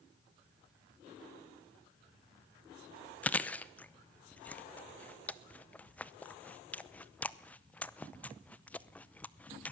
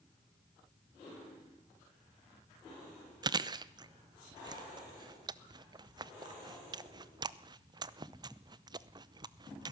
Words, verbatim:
(no speech)